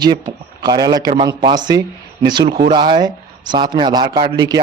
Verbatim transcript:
ये कार्यालय क्रमांक पाँच से निःशुल्क हो रहा है। साथ में आधार कार्ड लेके